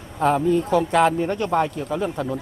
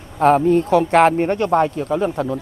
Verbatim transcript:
มีโครงการมีนโยบายเกี่ยวกับเรื่องถนน